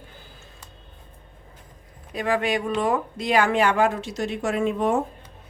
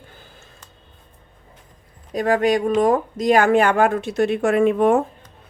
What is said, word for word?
এভাবে এগুলো দিয়ে আমি আবার রুটি তৈরি করে নিব।